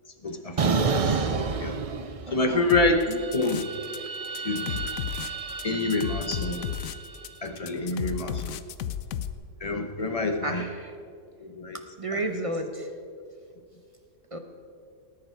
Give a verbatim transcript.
South Africa. Yeah. So my favorite song should be any Rema song. Actually, any Rema song. Um, Rema is my Ah, favorite the Rave artist. Lord. Oh,